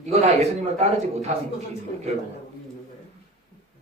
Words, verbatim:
이거 다 예수님을 따르지 못하는 거지 결국.